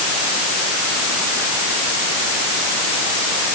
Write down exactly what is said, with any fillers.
(no speech)